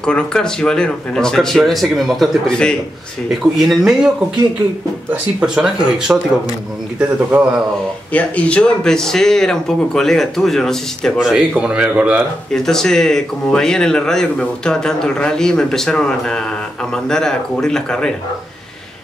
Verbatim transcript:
Con Oscar Cibalero. Con Oscar Cibalero, ese que me mostraste primero. Sí, sí. Y en el medio, ¿con quién? Qué, así, personajes exóticos con, con que te haya tocado. Y, y yo empecé, era un poco colega tuyo, no sé si te acordás. Sí, cómo no me voy a acordar. Y entonces, como veían en la radio que me gustaba tanto el rally, me empezaron a, a mandar a cubrir las carreras.